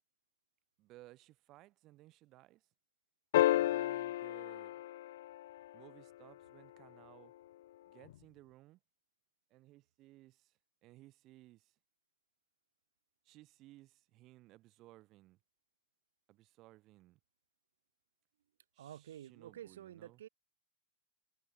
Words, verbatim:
but she fights and then she dies. And then the movie stops when Kanal gets in the room and he sees and he sees she sees him absorbing absorbing Okay, okay. Shinobu, So you in that know? case,